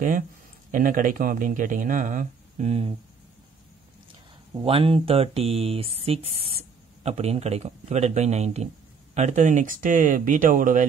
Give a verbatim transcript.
நமக்கு என்ன கிடைக்கும் அப்படின்னு கேட்டிங்கன்னா ஒன் தேர்ட்டி சிக்ஸ் அப்படின்னு கிடைக்கும் டிவைடட் பை நைன்டீன். அடுத்தது நெக்ஸ்ட்டு பீட்டாவோட வேல்யூ